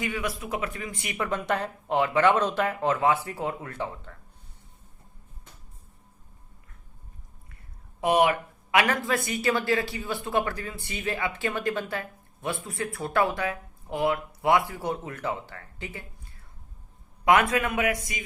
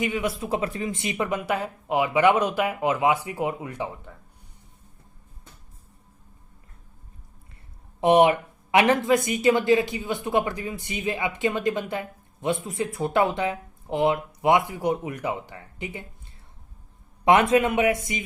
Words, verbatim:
किसी भी वस्तु का प्रतिबिंब सी पर बनता है और बराबर होता है और वास्तविक और उल्टा होता है। और अनंत व सी के मध्य रखी हुई वस्तु का प्रतिबिंब सी व अब के मध्य बनता है, वस्तु से छोटा होता है और वास्तविक और उल्टा होता है। ठीक है। पांचवें नंबर है सी